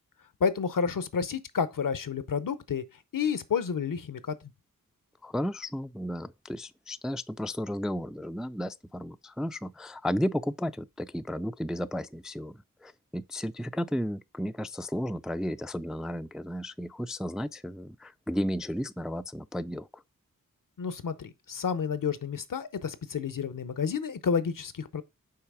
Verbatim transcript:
Поэтому хорошо спросить, как выращивали продукты и использовали ли химикаты. Хорошо, да. То есть считаешь, что простой разговор даже, да, даст информацию. Хорошо. А где покупать вот такие продукты безопаснее всего? Ведь сертификаты, мне кажется, сложно проверить, особенно на рынке, знаешь, и хочется знать, э, где меньше риск нарваться на подделку. Ну смотри, самые надежные места– это специализированные магазины экологических про-